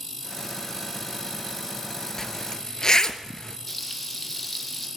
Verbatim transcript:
(no speech)